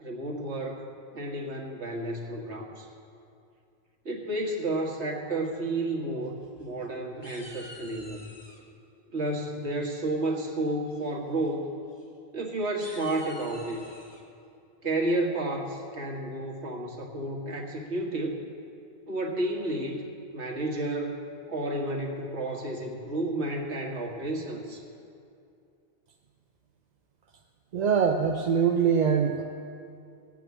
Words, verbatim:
remote work, and even wellness programs. It makes the sector feel more modern and sustainable. Plus, there's so much scope for growth if you are smart about it. Career paths can go from a support executive to a team lead, manager, or even into process improvement and operations. Yeah, absolutely. And